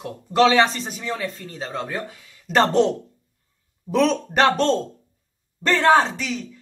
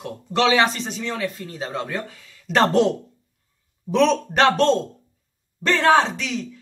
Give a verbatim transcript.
Gol e assist Simeone è finita proprio. Da boh. Boh, da boh. Berardi.